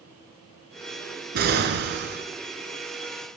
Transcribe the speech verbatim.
(no speech)